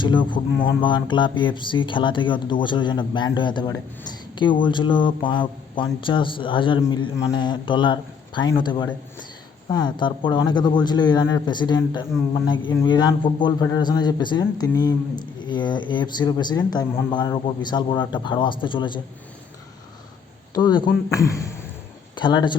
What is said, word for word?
ছিল Mohun Bagan club FC খেলা থেকে হয়তো দু বছরের জন্য ব্যান্ড হয়ে যেতে পারে। কেউ বলছিল পঞ্চাশ হাজার মিল মানে ডলার ফাইন হতে পারে। হ্যাঁ, তারপরে অনেকে তো বলছিল ইরানের প্রেসিডেন্ট মানে ইরান ফুটবল ফেডারেশনের যে প্রেসিডেন্ট তিনি এএফসিরও প্রেসিডেন্ট, তাই মোহনবাগানের ওপর বিশাল বড় একটা ভাড়া আসতে চলেছে। তো দেখুন খেলাটা